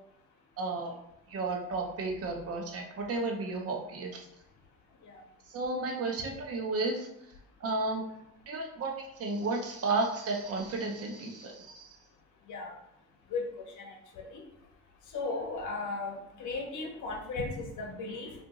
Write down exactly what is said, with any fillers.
uh, your topic, your project, whatever be your hobby is. Yeah. So my question to you is, um, do you, what do you think? What sparks that confidence in people? Yeah, good question actually. So, uh, creative confidence is the belief